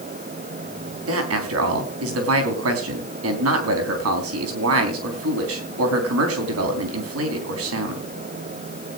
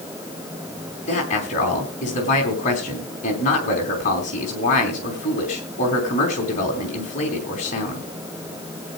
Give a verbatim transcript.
That, after all, is the vital question, and not whether her policy is wise or foolish, or her commercial development inflated or sound.